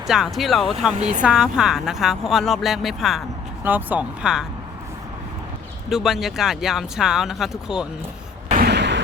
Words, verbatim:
จากที่เราทำวีซ่าผ่านนะคะเพราะว่ารอบแรกไม่ผ่านรอบสองผ่านดูบรรยากาศยามเช้านะคะทุกคน